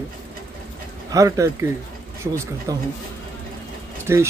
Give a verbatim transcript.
हर type के shows करता हूँ। स्टे